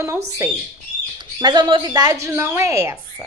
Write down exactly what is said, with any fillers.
eu não sei. Mas a novidade não é essa.